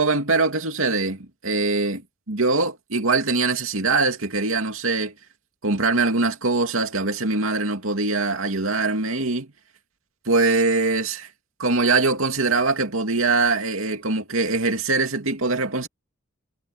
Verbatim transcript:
Joven, pero ¿qué sucede? Eh, yo igual tenía necesidades que quería, no sé, comprarme algunas cosas que a veces mi madre no podía ayudarme y pues como ya yo consideraba que podía eh, eh, como que ejercer ese tipo de responsabilidad,